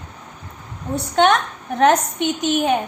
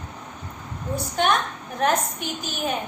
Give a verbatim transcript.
उसका रस पीती है।